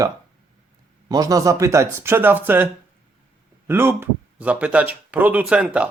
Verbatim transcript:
Można zapytać sprzedawcę lub zapytać producenta.